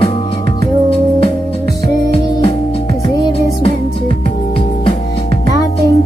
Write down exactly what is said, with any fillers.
(no speech)